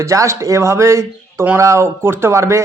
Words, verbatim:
Just এভাবেই তোমরা করতে পারবে।